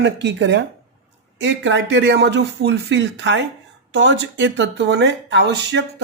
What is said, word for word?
નક્કી કર્યા એ ક્રાઇટેરિયામાં જો ફૂલફિલ થાય તો જ એ તત્વને આવશ્યક